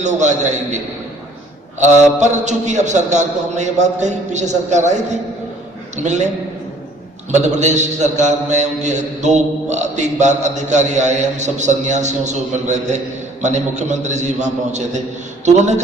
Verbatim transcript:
लोग आ जाएंगे। आ, पर चूंकि अब सरकार को हमने ये बात कही, पीछे सरकार आई थी मिलने, मध्य प्रदेश सरकार में उनके दो तीन बार अधिकारी आए, हम सब सन्यासियों से मिल रहे थे, माननीय मुख्यमंत्री जी वहां पहुंचे थे, तो उन्होंने